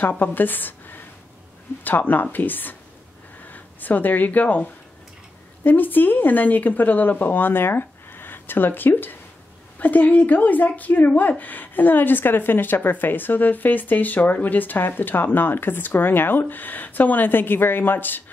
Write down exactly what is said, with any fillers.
top of this top knot piece. So there you go. Let me see, and then you can put a little bow on there to look cute. But there you go, is that cute or what? And then I just got to finish up her face. So the face stays short, we just tie up the top knot because it's growing out. So I want to thank you very much